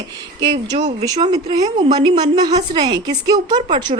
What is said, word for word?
कि जो विश्वामित्र हैं वो मन ही मन में हंस रहे हैं, किसके ऊपर? परशुराम